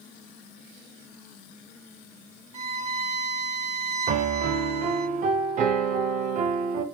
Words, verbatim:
(no speech)